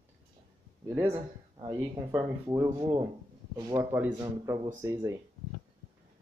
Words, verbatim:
Beleza? Aí conforme for eu vou, eu vou atualizando para vocês aí.